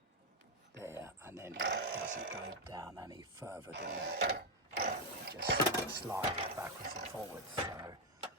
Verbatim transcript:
there, and then it doesn't go down any further than that. It just slide backwards and forwards. So